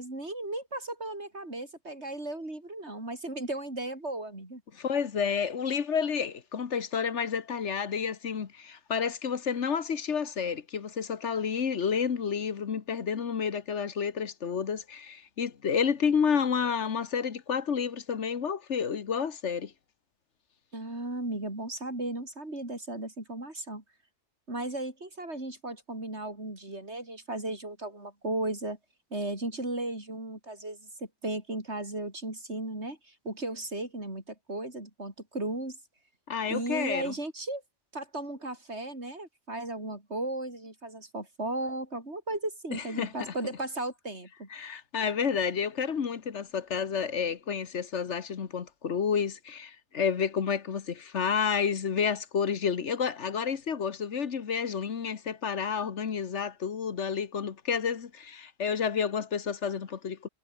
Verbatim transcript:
Nem nem passou pela minha cabeça pegar e ler o livro não, mas você me deu uma ideia boa, amiga. Pois é, o livro ele conta a história mais detalhada e assim, parece que você não assistiu a série, que você só tá ali lendo o livro, me perdendo no meio daquelas letras todas. E ele tem uma, uma, uma série de quatro livros também, igual, o fi- igual a série. Ah, amiga, bom saber, não sabia dessa dessa informação. Mas aí, quem sabe a gente pode combinar algum dia, né? A gente fazer junto alguma coisa, eh, a gente lê junto, às vezes você vem aqui em casa, eu te ensino, né? O que eu sei, que não é muita coisa, do ponto cruz. Ah, eu E aí a quero. gente fa- toma um café, né? Faz alguma coisa, a gente faz as fofocas, alguma coisa assim, pra gente pas- poder passar o tempo. Ah, é verdade. Eu quero muito ir na sua casa, é, conhecer as suas artes no ponto cruz, é, ver como é que você faz, ver as cores de linha. Eu go- Agora isso eu gosto, viu? De ver as linhas, separar, organizar tudo ali, quando, porque às vezes é, eu já vi algumas pessoas fazendo ponto de cruz.